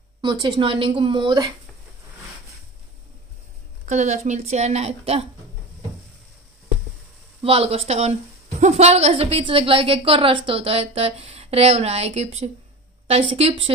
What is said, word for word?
Mut siis noin niinku muuten. Katsotaan miltä siellä näyttää. Valkoista on. Valkoisessa pizzassa kyllä oikein korostuu toi, että toi reuna ei kypsy. Tai se kypsyy.